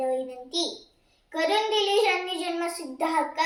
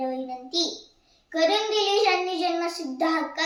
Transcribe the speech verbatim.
विनंती. करून दिली ज्यांनी जन्मसिद्ध हक्क